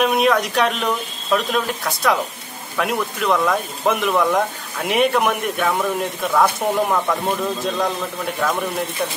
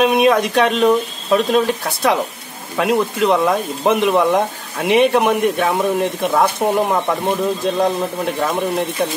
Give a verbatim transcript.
revenue అధికారులు పడుతున్నటువంటి కష్టాలు, పని ఒత్తిడి వల్ల, ఇబ్బందుల వల్ల అనేక మంది గ్రామ రెవెన్యూ అధికారులు రాష్ట్రంలో మా పదమూడు జిల్లాలో ఉన్నటువంటి గ్రామ రెవెన్యూ అధికారులు